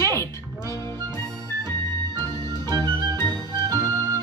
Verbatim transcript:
shape.